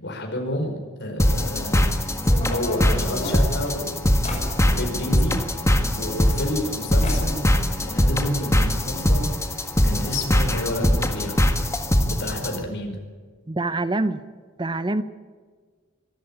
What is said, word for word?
وحاببهم هو اشغال شقة في التي في وفي المسلسل هتظهر كان اسمه حيوانات مخيفة بتاع أحمد أمين. ده عالمي، ده عالمي.